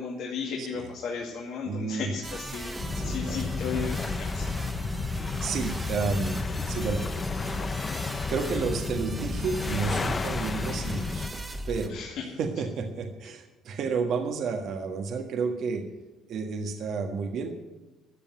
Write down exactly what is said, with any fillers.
no te dije que iba a pasar eso, ¿no? Entonces, pues sí, sí, sí, creo yo. Sí, um, sí, bueno. Creo que los te los dije, no, no, pero, pero vamos a, a avanzar. Creo que eh, está muy bien.